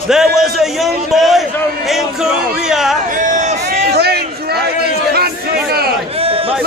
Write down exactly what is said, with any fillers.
There was a young boy in Korea.